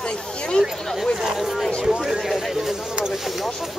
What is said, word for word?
With